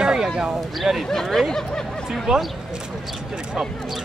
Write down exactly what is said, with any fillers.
There you go. Ready? Three, two, one. Get a couple more.